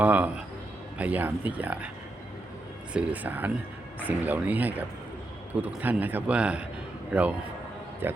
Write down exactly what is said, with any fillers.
ก็พยายามที่จะสื่อสารสิ่งเหล่านี้ให้กับทุกๆท่านนะครับว่าเราจะ